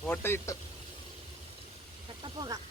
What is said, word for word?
കോട്ടയിട്ട് കട്ടപ്പോക